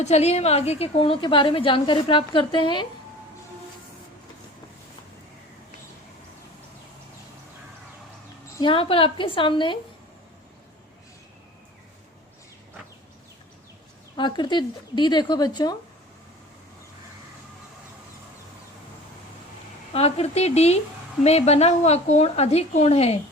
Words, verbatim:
चलिए हम आगे के कोणों के बारे में जानकारी प्राप्त करते हैं। यहाँ पर आपके सामने आकृति डी देखो बच्चों। आकृति डी में बना हुआ कोण अधिक कोण है।